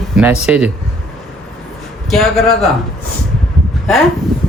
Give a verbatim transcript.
Message क्या कर रहा था? हैं?